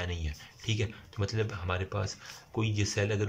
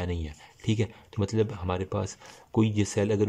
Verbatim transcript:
नहीं है। ठीक है, तो मतलब हमारे पास कोई ये सेल अगर